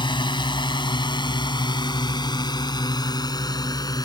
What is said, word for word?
(no speech)